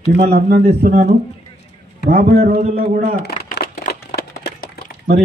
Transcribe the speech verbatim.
మిమ్మల్ని అభినందిస్తున్నాను. రాబోయే రోజుల్లో కూడా